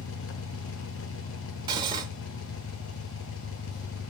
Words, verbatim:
(no speech)